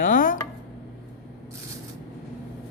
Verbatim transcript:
요